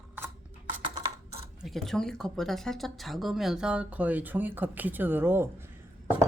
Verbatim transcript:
이렇게 종이컵보다 살짝 작으면서 거의 종이컵 기준으로